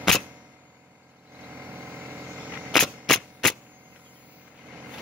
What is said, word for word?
(no speech)